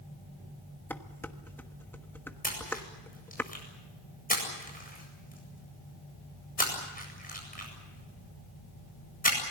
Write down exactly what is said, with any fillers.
(no speech)